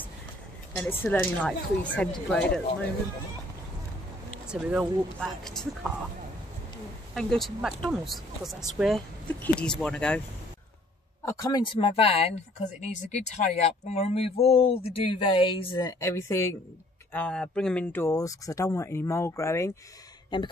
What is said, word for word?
and it's still only like three centigrade at the moment. So we're going to walk back to the car and go to McDonald's because that's where the kiddies want to go. I'll come into my van because it needs a good tidy up. I'm going to remove all the duvets and everything, uh, bring them indoors because I don't want any mold growing.